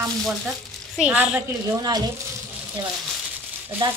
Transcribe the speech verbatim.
आम बोलतात अर्धा किलो घेऊन आले हे बघा. दात